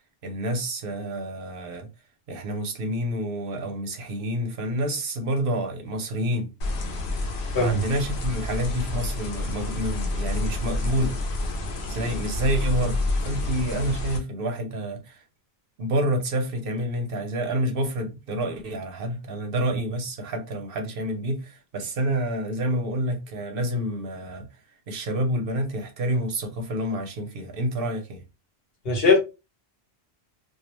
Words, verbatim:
الناس آه، احنا مسلمين و- او مسيحيين، فالناس برضه مصريين. ما فاهم. عندناش إحنا الحاجات دي في مصر، م- م- يعني مش مقبولة زي مش زي بره. فانت انا شايف الواحد بره تسافري تعملي اللي انت عايزاه. انا مش بفرض رايي على حد، انا ده رايي بس حتى لو محدش هيعمل بيه. بس انا زي ما بقول لك آه، لازم آه، الشباب والبنات يحترموا الثقافه اللي هم عايشين فيها. انت رايك ايه؟ انا شايف